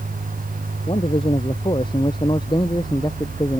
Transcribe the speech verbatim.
One division of La Force in which the most dangerous and desperate prisoners